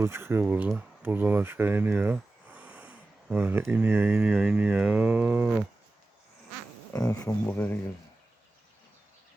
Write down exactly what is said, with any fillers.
Çıkıyor burada. Buradan aşağı iniyor. Böyle iniyor, iniyor, iniyor. En son buraya geliyor.